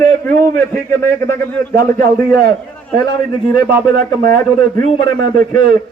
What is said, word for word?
View ਵੇਖੀ ਕਿੰਨੇ ਕਿੰਨਾ ਗੱਲ ਚੱਲਦੀ ਹੈ। ਪਹਿਲਾਂ ਵੀ ਜਗੀਰੇ ਬਾਬੇ ਦਾ ਇੱਕ ਮੈਚ ਉਹਦੇ ਵਿਊ ਬੜੇ ਮੈਂ ਦੇਖੇ।